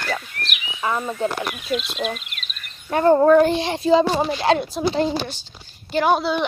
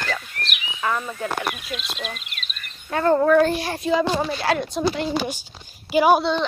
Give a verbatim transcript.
yeah, I'm a good editor, so never worry. If you ever want me to edit something, just get all those